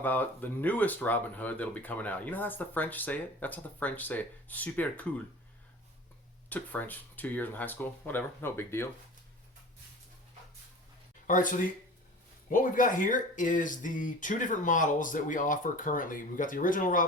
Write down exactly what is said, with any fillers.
about the newest Robinhood that'll be coming out. You know how that's the French say it? That's how the French say it. Super cool. Took French two years in high school. Whatever, no big deal. All right, so the what we've got here is the two different models that we offer currently. We've got the original Robinhood